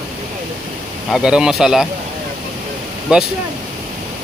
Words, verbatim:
हा गरम मसाला बस.